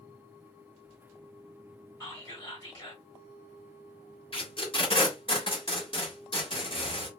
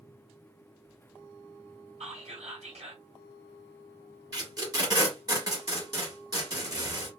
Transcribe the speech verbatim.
Angelatica.